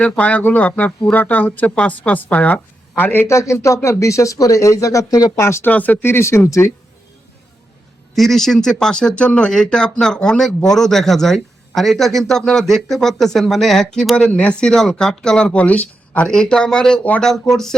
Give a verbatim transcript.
এর পায়াগুলো আপনার পুরাটা হচ্ছে পাঁচ পাঁচ পায়া, আর এটা কিন্তু আপনার বিশেষ করে এই জায়গা থেকে পাঁচটা আছে তিরিশ ইঞ্চি তিরিশ ইঞ্চি পাশের জন্য এটা আপনার অনেক বড় দেখা যায়। আর এটা কিন্তু আপনারা দেখতে পাচ্ছেন মানে একেবারে ন্যাচারাল কাট কালার পলিশ। আর এটা আমার অর্ডার করছে